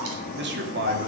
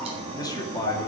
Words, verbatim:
District five